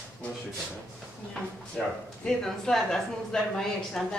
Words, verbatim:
No šitā, ne? Jā. Jā. Cietums slēptās mūsu darbā iekšā.